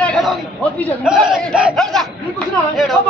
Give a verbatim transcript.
बहुत पीछे कुछ ना